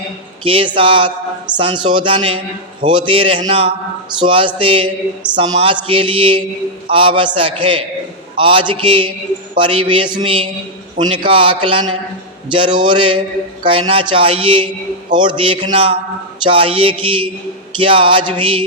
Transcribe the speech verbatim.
के साथ संशोधन होते रहना स्वास्थ्य समाज के लिए आवश्यक है। आज के परिवेश में उनका आकलन जरूर करना चाहिए और देखना चाहिए कि क्या आज भी